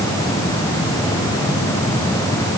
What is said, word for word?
(no speech)